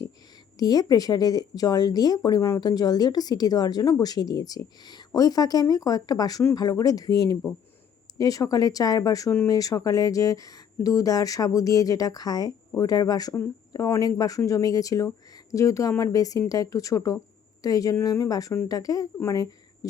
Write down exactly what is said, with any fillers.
দিয়ে প্রেশারে জল দিয়ে পরিমাণ মতন জল দিয়ে ওটা সিটি দেওয়ার জন্য বসিয়ে দিয়েছি। ওই ফাঁকে আমি কয়েকটা বাসন ভালো করে ধুয়ে নিব। যে সকালে চায়ের বাসন, মেয়ে সকালে যে দুধ আর সাবু দিয়ে যেটা খায় ওইটার বাসন, তো অনেক বাসন জমে গেছিলো। যেহেতু আমার বেসিনটা একটু ছোট, তো এই জন্য আমি বাসনটাকে মানে